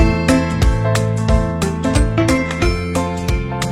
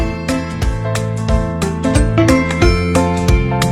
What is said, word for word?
(no speech)